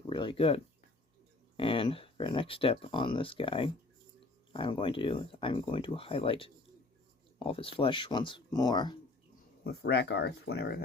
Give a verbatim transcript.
really good. And for the next step on this guy, I'm going to do is I'm going to highlight all of his flesh once more with Rakarth whenever